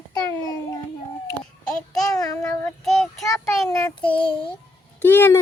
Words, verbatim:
এটা নানাবতে এটা নানাবতে ছাপাই নাতে কি